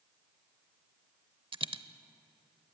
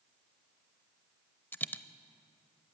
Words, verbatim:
(no speech)